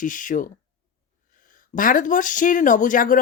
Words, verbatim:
দৃশ্য। ভারতবর্ষের নবজাগরণ